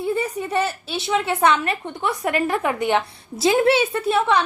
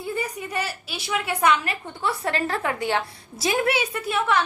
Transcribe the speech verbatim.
सीधे सीधे ईश्वर के सामने खुद को सरेंडर कर दिया। जिन भी स्थितियों का